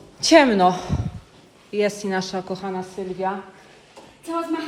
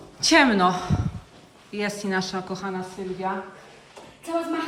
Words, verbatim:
Ciemno. Jest i nasza kochana Sylwia.